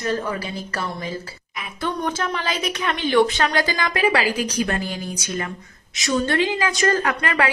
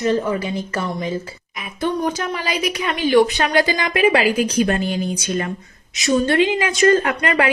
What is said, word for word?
Organic cow milk. এত মোটা মালাই দেখে আমি লোভ সামলাতে না পেরে বাড়িতে ঘি বানিয়ে নিয়েছিলাম। সুন্দরিনী ন্যাচারাল আপনার বাড়ি